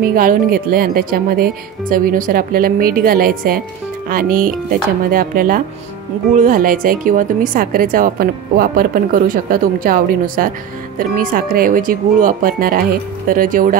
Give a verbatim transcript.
मी गाळून घेतलं आहे आणि त्याच्यामध्ये चवीनुसार आपल्याला मीठ घालायचं आहे आणि त्याच्यामध्ये आपल्याला गूळ घालायचा आहे किंवा तुम्ही साखरेचा वापर वापर पण करू शकता तुमच्या आवडीनुसार। तर मी साखरेऐवजी गूळ वापरणार आहे। तर जेवढा